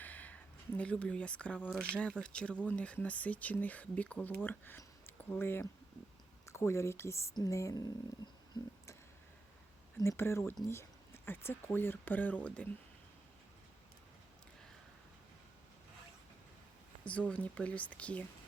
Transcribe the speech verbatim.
Не люблю яскраво рожевих, червоних, насичених, біколор, коли колір якийсь не, неприродній, а це колір природи. Зовні пелюстки